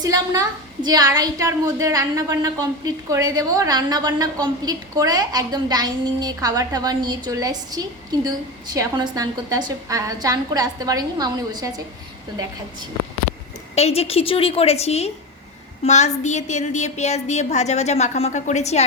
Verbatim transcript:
ছিলাম না যে আড়াইটার মধ্যে রান্না বান্না কমপ্লিট করে দেব, রান্না বান্না কমপ্লিট করে একদম ডাইনিংয়ে খাবার টাবার নিয়ে চলে এসেছি, কিন্তু সে এখনও স্নান করতে আসে চান করে আসতে পারেনি, মামুনি বসে আছে, তো দেখাচ্ছি। এই যে খিচুড়ি করেছি, মাছ দিয়ে তেল দিয়ে পেঁয়াজ দিয়ে ভাজা ভাজা মাখা মাখা করেছি।